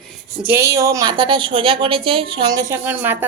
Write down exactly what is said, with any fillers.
যেই ও মাথাটা সোজা করেছে সঙ্গে সঙ্গে মাথা